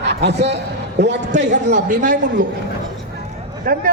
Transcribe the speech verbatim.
असं वाटतंय ह्यांना, मी नाही म्हणलो.